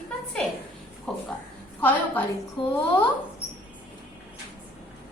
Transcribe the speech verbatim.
ঠিক আছে? খোকা, ক্ষয়কারী খো